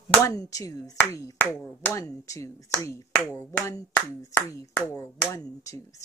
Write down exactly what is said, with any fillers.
One, two, three, four, one, two, three, four, one, two, three, four, one, two, three.